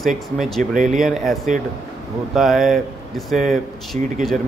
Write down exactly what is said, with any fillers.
six में जिब्रेलियन acid होता है जिससे शीट की जर्म